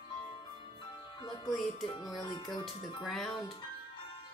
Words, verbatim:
Luckily it didn't really go to the ground.